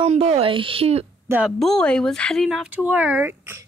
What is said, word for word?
Boy, he, the boy was heading off to work.